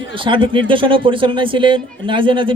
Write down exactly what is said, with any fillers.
সার্বিক নির্দেশনা পরিচালনায় ছিলেন নাজিয়া নাজিম।